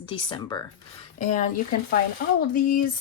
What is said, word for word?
December. And you can find all of these